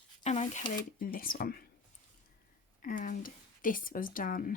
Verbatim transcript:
and I coloured this one, and this was done